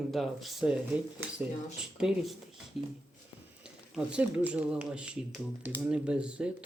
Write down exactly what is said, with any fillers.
Да, все, геть все. Чотири стихії. Оце дуже лаваші добрі. Вони без